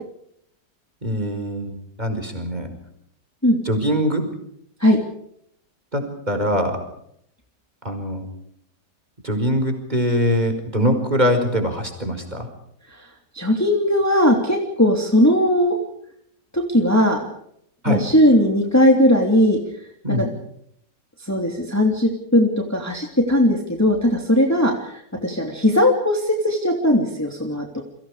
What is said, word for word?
ええ、なんでしょうね。うん。ジョギングはい。だったら、あの、ジョギングってどのくらい例えば走ってました？ジョギングは結構その時は、ま、はい。週ににかいぐらい、なんか、うん。そうです、さんじゅっぷんとか走ってたんですけど、ただそれが、私あの膝を骨折しちゃったんですよ、その後。